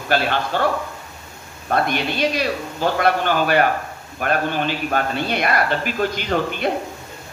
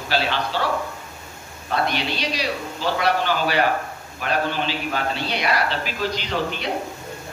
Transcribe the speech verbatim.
उसका लिहाज करो। बात ये नहीं है कि बहुत बड़ा गुनाह हो गया, बड़ा गुनाह होने की बात नहीं है यार। अदब भी कोई चीज़ होती है।